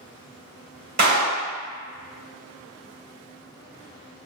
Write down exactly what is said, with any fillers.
(no speech)